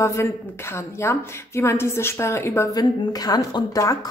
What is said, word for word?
überwinden kann, ja, wie man diese Sperre überwinden kann. Und da